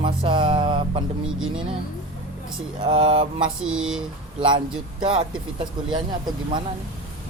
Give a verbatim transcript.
Masa pandemi gini nih masih, uh, masih lanjut ke aktivitas kuliahnya atau gimana nih?